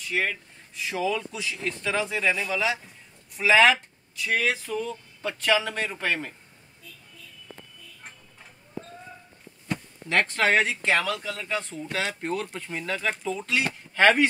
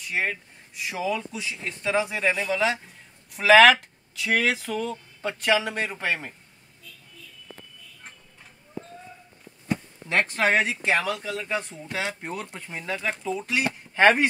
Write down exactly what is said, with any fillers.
Shade shawl कुछ इस तरह से रहने वाला है, फ्लैट छः सौ पचानवे रुपए में। नेक्स्ट आया जी कैमल कलर का सूट है, प्योर पश्मीना का, टोटली हैवी